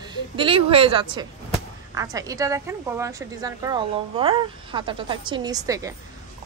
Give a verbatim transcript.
দিলেই হয়ে যাচ্ছে। আচ্ছা এটা দেখেন গলা অংশ ডিজাইন করা অল ওভার, হাতাটা থাকছে নিচ থেকে